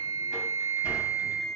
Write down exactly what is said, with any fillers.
(no speech)